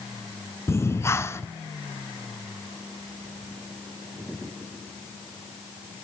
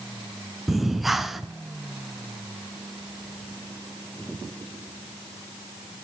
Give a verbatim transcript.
(no speech)